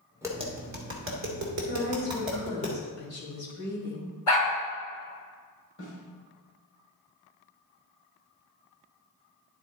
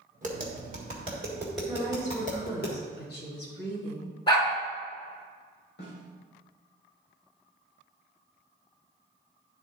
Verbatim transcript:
Her eyes were closed, but she was breathing.